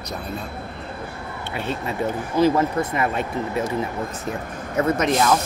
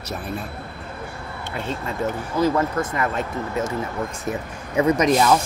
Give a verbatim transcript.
China. I hate my building. Only one person I liked in the building that works here. Everybody else